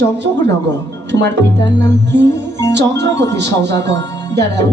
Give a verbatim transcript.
চম্পকনগর। তোমার পিতার নাম কি? চন্দ্রপতি সওদাগর। দাঁড়াও।